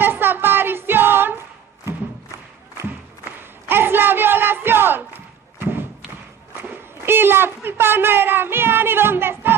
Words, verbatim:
Desaparición es la violación y la culpa no era mía ni dónde estaba.